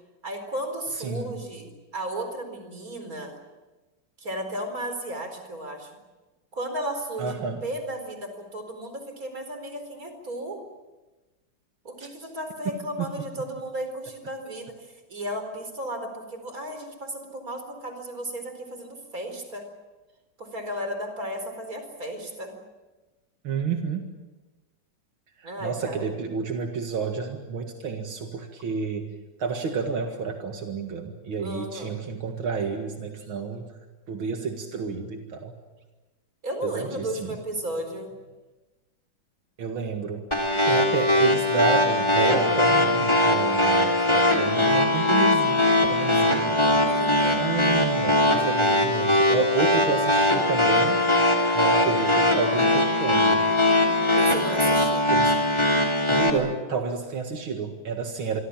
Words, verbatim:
Aí quando Sim. surge a outra menina, que era até uma asiática, eu acho. Quando ela surge Aham. pé da vida com todo mundo, eu fiquei, mas amiga, quem é tu? O que que tu tá reclamando de todo mundo aí curtindo a vida? E ela pistolada, porque, vo- ai, a gente passando por maus bocados e vocês aqui fazendo festa. Porque a galera da praia só fazia festa. Uhum. Ai, Nossa, aquele cara. epi- último episódio é muito tenso, porque tava chegando, né, um furacão, se eu não me engano. E aí tinham que Uhum. encontrar eles, né, que senão tudo ia ser destruído e tal. Eu não lembro do último Pesadíssimo. episódio. Eu lembro. Tem até, eles davam, deram até um nome pro furacão no, no comecinho. Aquela musiquinha. Uhum. Ai, menina, que coisa linda. Ó, outro que eu assisti também é aquele O Tal do Intercâmbio. Esse eu não assisti. Eles, amiga, talvez você tenha assistido. Era assim, era